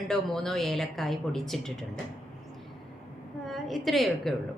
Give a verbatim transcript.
രണ്ടോ മൂന്നോ ഏലക്കായ് പൊടിച്ചിട്ടിട്ടുണ്ട്. ഇത്രയൊക്കെ ഉള്ളൂ.